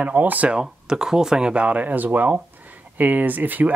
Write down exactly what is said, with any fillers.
And also, the cool thing about it as well is if you